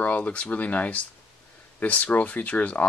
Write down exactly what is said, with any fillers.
Overall, looks really nice. This scroll feature is awesome.